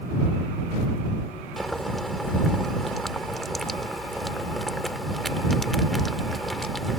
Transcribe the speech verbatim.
(no speech)